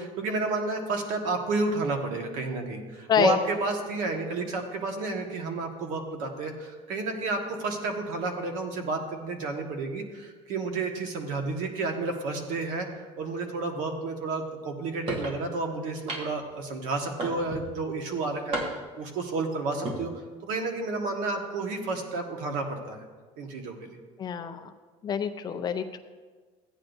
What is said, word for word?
क्योंकि मेरा मानना है फर्स्ट स्टेप आपको ही उठाना पड़ेगा कहीं न कहीं। वो राइट। आपके पास नहीं आएँगे, कलीग्स आपके पास नहीं आएँगे कि हम आपको वर्क बताते हैं। कहीं न कहीं आपको फर्स्ट स्टेप उठाना पड़ेगा, उनसे बात करने जानी पड़ेगी कि मुझे ये चीज़ समझा दीजिए कि आज मेरा फर्स्ट डे है और मुझे थोड़ा वर्क में थोड़ा कॉम्प्लिकेटेड लग रहा है, तो आप मुझे इसमें थोड़ा अ, समझा सकते हो या जो इश्यू आ रखा है, उसको सॉल्व करवा सकते हो। तो कहीं न कहीं मेरा मानना है आपको ही फर्स्ट स्टेप उठाना पड़ता है इन चीज़ों के लिए। या वेरी ट्रू, वेरी ट्रू।